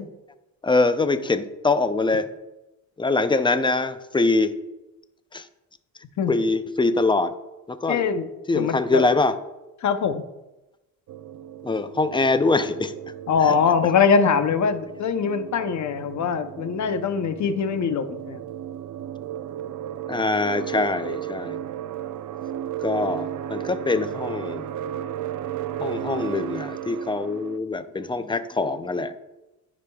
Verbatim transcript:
เออก็ไปเข็นโต๊ะออกมาเลยแล้วหลังจากนั้นนะฟรีฟรีฟรีตลอดแล้วก็ที่สำคัญคืออะไรป่ะครับผมเออห้องแอร์ด้วยอ๋อผมกำลังจะถามเลยว่าแล้วอย่างนี้มันตั้งยังไงครับว่ามันน่าจะต้องในที่ที่ไม่มีลมอ่าใช่ใช่ก็มันก็เป็นห้องห้องห้องหนึ่งอ่ะที่เขาแบบเป็นห้องแพ็คของนั่นแหละ